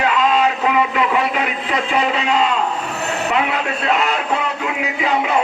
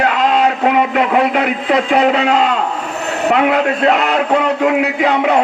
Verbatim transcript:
আর কোন দখলদারিত্ব চলবে না, বাংলাদেশে আর কোন দুর্নীতি আমরা